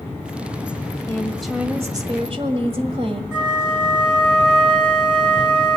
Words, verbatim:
and China's spiritual needs and claims.